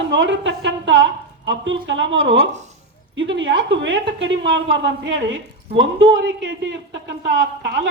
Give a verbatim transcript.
ನೋಡಿರ್ತಕ್ಕಂಥ ಅಬ್ದುಲ್ ಕಲಾಂ ಅವರು ಇದನ್ನ ಯಾಕೆ ವೇಟ್ ಕಡಿಮೆ ಮಾಡಬಾರ್ದು ಅಂತ ಹೇಳಿ ಒಂದೂವರೆ ಕೆಜಿ ಇರ್ತಕ್ಕಂಥ ಕಾಲ